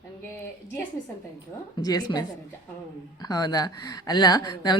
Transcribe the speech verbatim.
ನನಗೆ G yes miss ಅಂತ ಇದ್ರು. ಜಿ ಎಸ್ ಮಿಸ್ ಹೌದಾ? ಅಲ್ಲ, ನಮ್ಮ